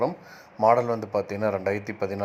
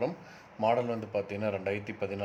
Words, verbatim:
model வந்து பார்த்தீங்கன்னா ரெண்டாயிரத்தி பதினாறு